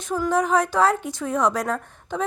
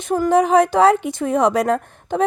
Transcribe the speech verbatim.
সুন্দর হয় তো আর কিছুই হবে না। তবে